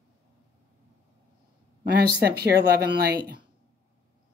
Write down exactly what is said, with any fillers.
one hundred percent pure love and light.